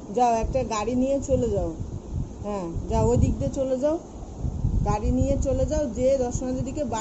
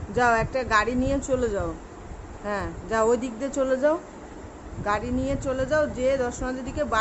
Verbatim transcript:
যাও একটা গাড়ি নিয়ে চলে যাও, হ্যাঁ যাও ওই দিক দিয়ে চলে যাও, গাড়ি নিয়ে চলে যাও, যে দর্শনাদের দিকে